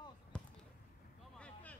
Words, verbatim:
Toma.